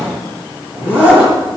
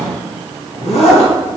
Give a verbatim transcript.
(no speech)